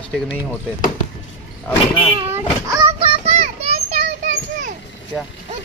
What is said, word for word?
Plastic नहीं होते थे अब ना। क्या